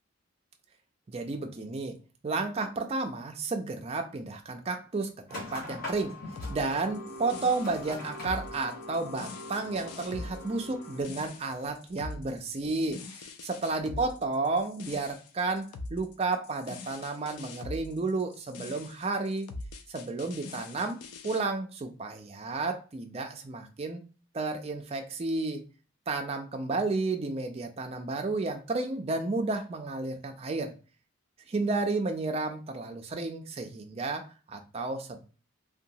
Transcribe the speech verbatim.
Jadi begini, langkah pertama segera pindahkan kaktus ke tempat yang kering dan potong bagian akar atau batang yang terlihat busuk dengan alat yang bersih. Setelah dipotong, biarkan luka pada tanaman mengering dulu sebelum hari sebelum ditanam ulang supaya tidak semakin terinfeksi. Tanam kembali di media tanam baru yang kering dan mudah mengalirkan air. Hindari menyiram terlalu sering sehingga atau